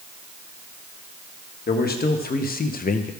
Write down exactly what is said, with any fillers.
There were still three seats vacant.